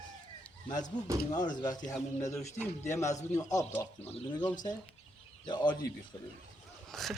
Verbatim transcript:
مجبور بودیم آرز وقتی همون نداشتیم دیگه مجبور بودیم آب داغ کنیم. میدونی گم سه؟ یا عادی بخوریم.